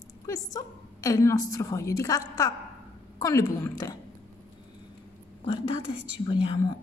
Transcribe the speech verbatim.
Questo è il nostro foglio di carta con le punte. Guardate, ci poniamo